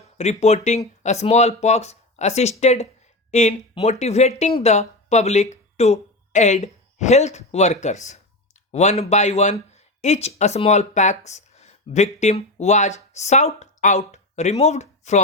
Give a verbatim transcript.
reporting a smallpox assisted in motivating the public to aid health workers. One by one, each smallpox victim was sought out, removed from